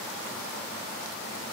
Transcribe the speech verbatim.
(no speech)